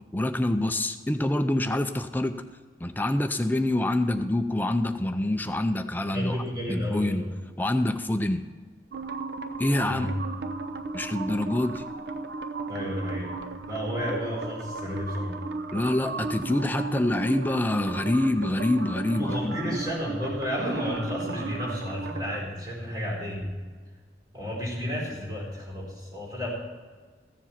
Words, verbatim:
وراكنه الباص، انت برضو مش عارف تخترق. ما انت عندك سافينيو وعندك دوكو وعندك مرموش وعندك هالاند ايوه وعندك دي جميله قوي. بروين وعندك فودن. ايه يا عم؟ مش للدرجات دي. ايوه ايوه، لا واقع بقى خالص السنه دي بصراحه. لا لا، اتيتيود حتى اللعيبه غريب غريب غريب غريب. وفاقدين الشغف برضه يا عم، هو خلاص مش بينافسوا على فكره، عادي شايف إن حاجه عاديه. هو مش بينافس دلوقتي خلاص، هو طلع